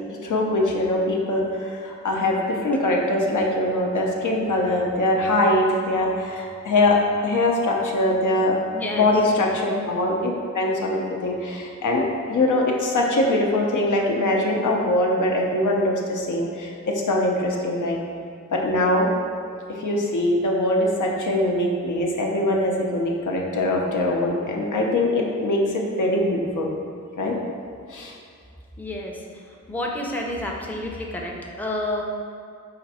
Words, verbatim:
stroke, which you know people uh, have different characters, like you know their skin color, their height, their hair hair structure, their body Yes. structure, and all. It depends on everything. And you know it's such a beautiful thing. Like imagine a world where everyone looks the same. It's not interesting, right? But now, if you see, the world is such a unique place. Everyone has a unique character of their own, and I think it makes it very beautiful, right? Yes. What you said is absolutely correct. Uh,